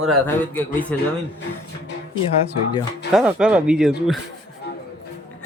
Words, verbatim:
મોરા થાવી કે વિશે જમીન ઈ હાસ હોય ગયો કરો કરો બીજે શું